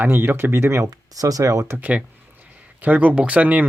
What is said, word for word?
아니 이렇게 믿음이 없어서야 어떡해. 결국 목사님